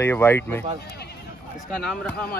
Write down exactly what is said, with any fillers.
ये वाइट में इसका नाम रहा